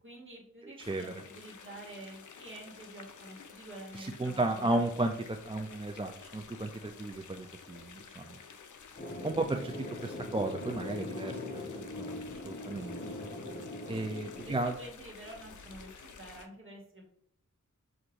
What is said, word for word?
Quindi più che quello di Succede. utilizzare sì, anche il gioco competitivo alla mia Si punta a un quantita a un esatto, sono più quantitativi che qualitativi, diciamo. Ho un po' percepito questa cosa, poi magari è diverso, eh, assolut assolutamente. E più che Questi al giochi però non sono necessari anche per essere